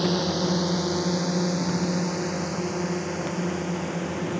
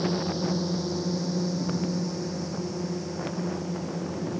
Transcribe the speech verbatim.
(no speech)